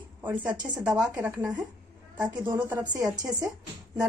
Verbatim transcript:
और इसे अच्छे से दबा के रखना है ताकि दोनों तरफ से अच्छे से